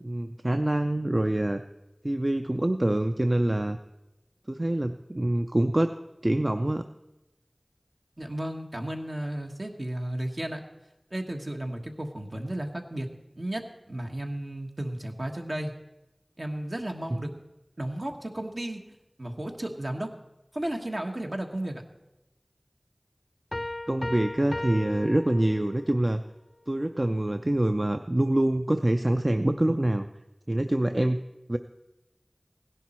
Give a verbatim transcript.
ừm, khả năng, rồi, à, ti vi cũng ấn tượng, cho nên là tôi thấy là, ừm, cũng có triển vọng á. Dạ vâng, cảm ơn, ờ, sếp vì, ờ, lời khen ạ. Đây thực sự là một cái cuộc phỏng vấn rất là khác biệt nhất mà em từng trải qua trước đây. Em rất là mong được đóng góp cho công ty và hỗ trợ giám đốc. Không biết là khi nào em có thể bắt đầu công việc ạ? Công việc á thì, ờ, rất là nhiều, nói chung là tôi rất cần là cái người mà luôn luôn có thể sẵn sàng bất cứ lúc nào. Thì nói chung là em